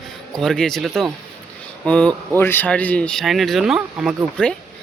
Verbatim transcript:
ঘর গিয়েছিল তো ও ওর শাড়ি শাইনের জন্য আমাকে উপরে